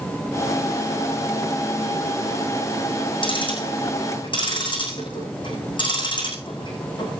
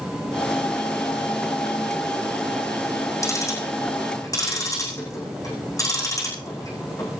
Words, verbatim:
(no speech)